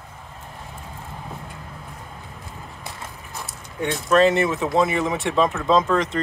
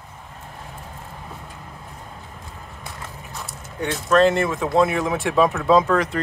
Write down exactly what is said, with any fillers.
It is brand new with a one-year limited bumper to bumper, three